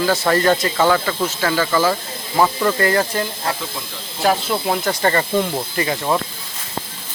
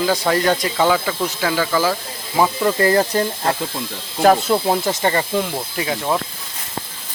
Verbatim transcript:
Size আছে, কালারটা খুব স্ট্যান্ডার্ড কালার, মাত্র পেয়ে যাচ্ছেন চারশো পঞ্চাশ টাকা কম্বো। ঠিক আছে,